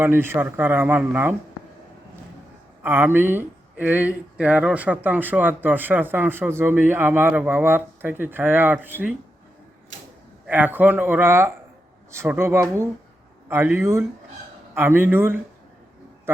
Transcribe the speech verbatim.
রানী সরকার আমার নাম। আমি এই তেরো শতাংশ আর দশ শতাংশ জমি আমার বাবার থেকে খেয়ে আসছি। এখন ওরা ছোটবাবু, আলিউল, আমিনুল